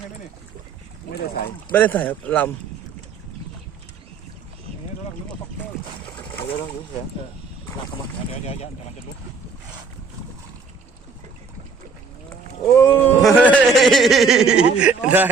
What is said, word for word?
ไม่ได้ใส่ไม่ได้ใส่ครับลำเดี๋ยวเรานึกว่าฟอกเกอร์เดี๋ยวเราดูเสียเออลากเข้ามาเดี๋ยวเดี๋ยวเดี๋ยวมันจะลุกโอ้ได้